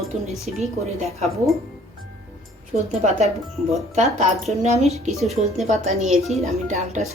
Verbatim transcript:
নতুন রেসিপি করে দেখাবো সজনে পাতার ভর্তা। তার জন্য আমি কিছু সজনে পাতা নিয়েছি, আমি ডালটা